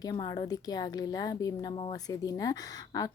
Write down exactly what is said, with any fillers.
ಮಾಡೋದಕ್ಕೆ ಆಗಲಿಲ್ಲ ಭೀಮ್ ಅಮಾವಾಸ್ಯೆ ದಿನ.